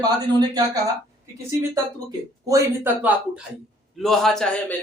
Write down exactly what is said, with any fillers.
बाद इन्होंने क्या कहा कि किसी भी तत्व के कोई भी तत्व आप उठाइए, लोहा चाहे